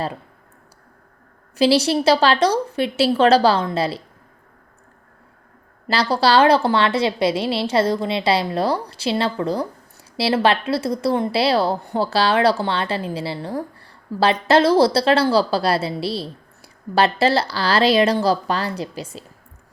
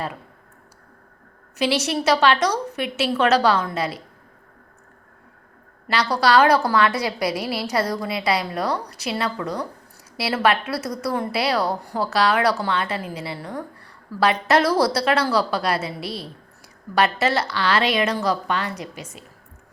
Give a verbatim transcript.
ఫినిషింగ్తో పాటు ఫిట్టింగ్ కూడా బాగుండాలి. నాకు ఒక ఆవిడ ఒక మాట చెప్పేది, నేను చదువుకునే టైంలో చిన్నప్పుడు నేను బట్టలు ఉతుకుతూ ఉంటే ఒక ఆవిడ ఒక మాట అనింది నన్ను, బట్టలు ఉతకడం గొప్ప కాదండి, బట్టలు ఆరేయడం గొప్ప అని చెప్పేసి.